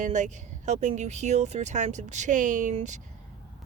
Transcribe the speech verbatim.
and like helping you heal through times of change.